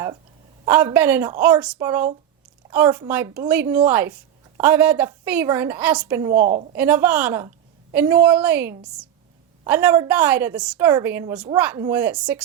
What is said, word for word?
I've been in hospital all my bleeding life. I've had the fever in Aspinwall, in Havana, in New Orleans. I never died of the scurvy and was rotten with it six